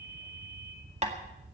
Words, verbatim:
(no speech)